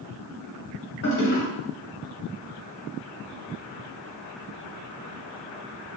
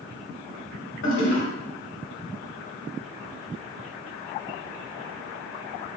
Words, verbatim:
(no speech)